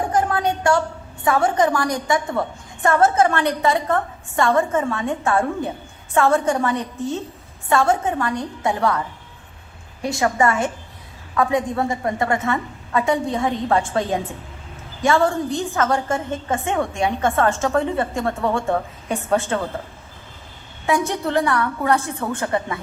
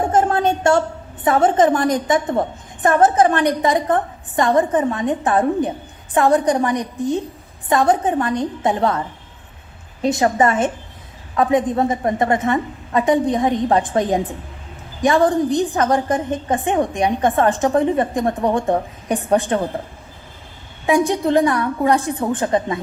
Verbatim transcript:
સાવરકર માને તપ, સાવરકર માને તત્વ, સાવરકર માને તર્ક, સાવરકર માને तारुण्य, सावरकर माने तीर, सावरकर माने तलवार. हे शब्द आहेत आपले दिवंगत पंतप्रधान अटल बिहारी वाजपेयी यांचे. यावरून वीर सावरकर हे कसे होते आणि कसं अष्टपैलू व्यक्तिमत्व होतं हे स्पष्ट होतं. त्यांची तुलना कुणाशीच होऊ शकत नाही.